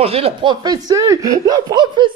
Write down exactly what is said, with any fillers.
J'ai la prophétie, la prophétie.